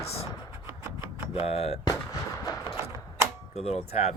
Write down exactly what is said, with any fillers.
that the little tab